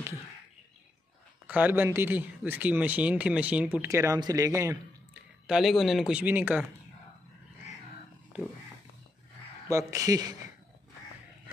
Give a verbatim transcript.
खाल बनती थी, उसकी मशीन थी, मशीन पुट के आराम से ले गए हैं। ताले को उन्होंने कुछ भी नहीं कहा। तो बाकी